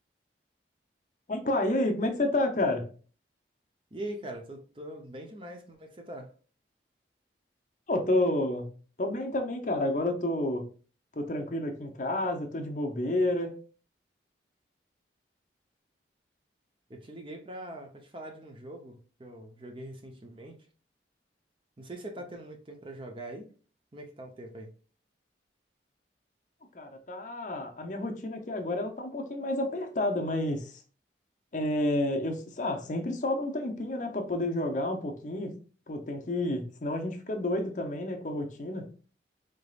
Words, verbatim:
Opa, e aí, como é que você tá, cara? E aí, cara, tô, tô bem demais, como é que você tá? Pô, tô, tô bem também, cara. Agora eu tô, tô tranquilo aqui em casa, tô de bobeira. Eu te liguei pra, pra te falar de um jogo que eu joguei recentemente. Não sei se você tá tendo muito tempo pra jogar aí. Como é que tá o tempo aí? Pô, cara, tá. A minha rotina aqui agora ela tá um pouquinho mais apertada, mas é, eu, ah, sempre sobra um tempinho, né, pra poder jogar um pouquinho. Pô, tem que. Senão a gente fica doido também, né, com a rotina.